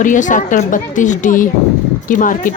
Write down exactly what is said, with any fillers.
और ये सेक्टर बत्तीस डी की मार्केट